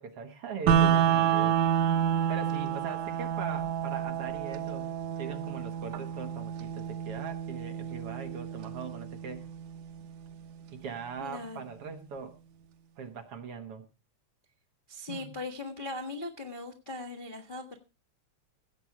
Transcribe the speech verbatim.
que sabía de eso. Pero sí, o sea, sé que pa, para azar y eso, se hicieron como los cortes todos famositos de que, ah, que el Revive, Tomahawk, no sé qué. Y ya Mira, para el resto, pues va cambiando. sí, por ejemplo, a mí lo que me gusta en el asado,